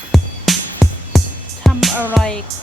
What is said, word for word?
ทำอะไร